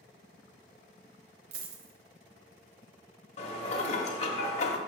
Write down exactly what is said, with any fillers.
(no speech)